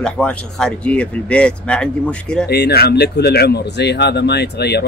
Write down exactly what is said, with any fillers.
الأحوال الخارجية في البيت ما عندي مشكلة؟ اي نعم، لكل العمر زي هذا ما يتغير.